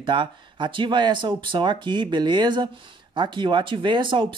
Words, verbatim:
tá? Ativa essa opção aqui, beleza? Aqui, eu ativei essa opção.